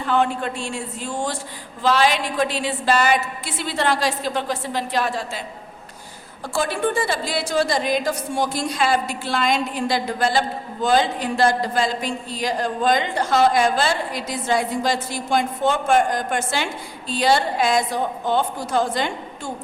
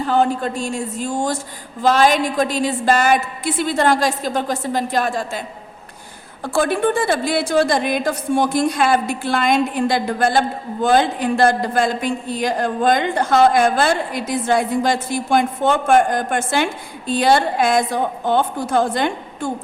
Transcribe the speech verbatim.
How nicotine is used, why nicotine is bad, किसी भी तरह का इसके ऊपर क्वेश्चन बन के आ जाता है। According to the W H O, the rate of smoking have declined in the developed world. In the developing world, however, it is rising by three point four percent year as of two thousand two.